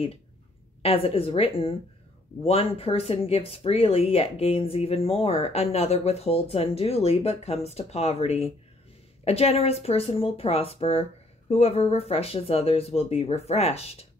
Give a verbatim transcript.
As it is written, one person gives freely, yet gains even more. Another withholds unduly, but comes to poverty. A generous person will prosper. Whoever refreshes others will be refreshed.